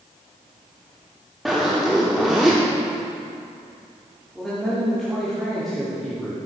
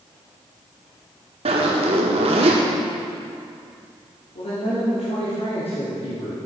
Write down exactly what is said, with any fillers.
Well, then lend him the twenty francs, said the keeper.